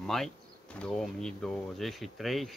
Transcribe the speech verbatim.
mai două mii douăzeci și trei